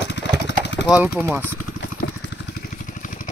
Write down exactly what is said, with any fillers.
অল্প মাছ।